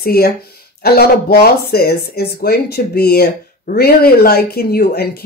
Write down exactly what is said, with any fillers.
see a lot of bosses is going to be really liking you and